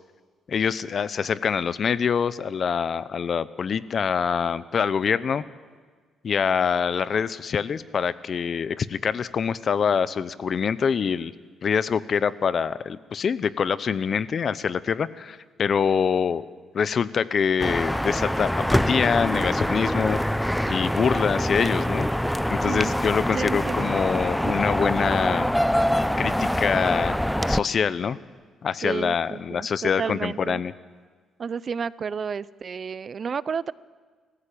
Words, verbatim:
Ellos eh, se acercan a los medios, a la, a la política, pues, al gobierno y a las redes sociales para que explicarles cómo estaba su descubrimiento y el riesgo que era para el, pues sí, de colapso inminente hacia la Tierra, pero resulta que desata apatía, negacionismo y burla hacia ellos, ¿no? Entonces yo lo considero como una buena crítica social, ¿no? Hacia Sí, la, la sociedad totalmente. contemporánea. O sea, sí me acuerdo, este, no me acuerdo